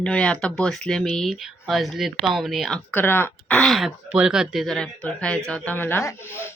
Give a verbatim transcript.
मंडळी आता बसले मी, वाजलेत पावणे अकरा. ॲप्पल खाते, तर ॲप्पल खायचा होता मला.